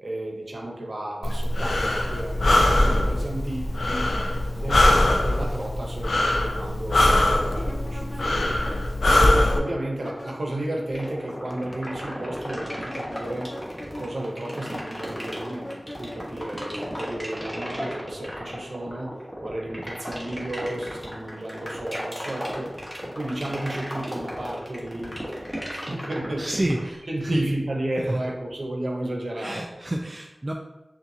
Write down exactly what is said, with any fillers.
e diciamo che va, va soltanto i presenti della trota quando ovviamente la, la cosa divertente è che quando arrivi sul posto devi capire cosa le trote stanno facendo, capire se ci sono, quali limitazioni migliori, se stanno mangiando solo sotto, quindi diciamo che c'è tutta una parte di sì. scientifica dietro, ecco, se vogliamo esagerare. No.